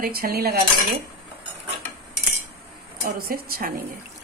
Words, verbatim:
एक छलनी लगा लेंगे और उसे छानेंगे।